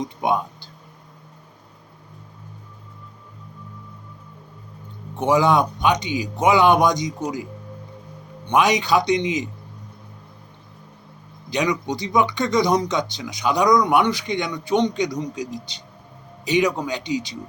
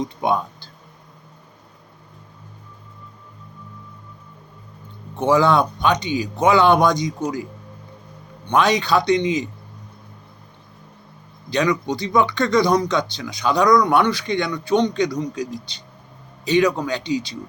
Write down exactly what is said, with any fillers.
উৎপাত, গলা ফাটিয়ে গলাবাজি করে মাইক হাতে নিয়ে যেন প্রতিপক্ষকে ধমকাচ্ছে না, সাধারণ মানুষকে যেন চমকে ধমকে দিচ্ছে, এইরকম অ্যাটিটিউড।